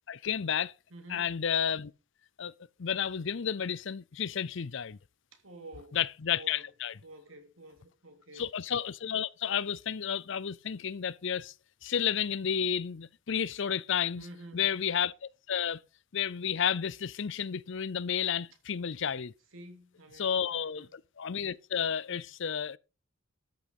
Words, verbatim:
I came back, Mm-hmm. and uh, uh, when I was giving the medicine, she said she died. Oh, That that child oh, had died. okay, okay, So okay. so so, so I was think uh, I was thinking that we are s- still living in the prehistoric times where we Mm-hmm. have this uh, where we have this distinction between the male and female child. See, I mean, So mm-hmm. I mean, it's uh, it's uh,